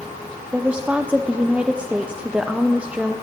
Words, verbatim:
The response of the United States to the ominous drone